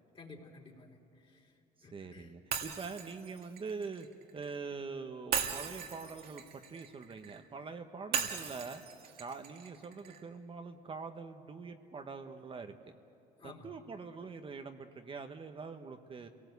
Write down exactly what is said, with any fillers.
கண்டிப்பா, கண்டிப்பாங்க. சரிங்க. இப்ப நீங்க வந்து அ பழைய பாடல்கள் பற்றி சொல்றீங்க. பழைய பாடல்கள்ல கா நீங்க சொல்றது பெரும்பாலும் காதல், டூயட் பாடல்களா இருக்கு. தத்துவ ஆமாங்க. பாடல்களும் இதில இடம் பெற்றிருக்கே! அதில ஏதாவது உங்களுக்கு